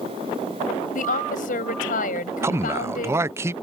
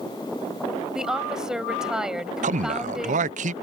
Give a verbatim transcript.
The officer retired. Come now, do I keep